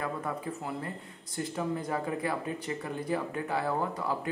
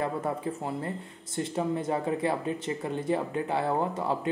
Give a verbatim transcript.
क्या पता आपके फ़ोन में सिस्टम में जाकर के अपडेट चेक कर लीजिए, अपडेट आया हुआ तो अपडेट